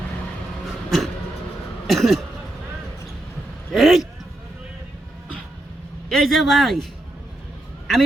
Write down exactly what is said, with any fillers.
এই যে ভাই, আমি